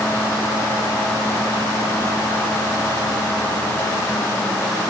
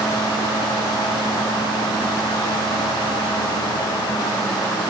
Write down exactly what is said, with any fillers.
(no speech)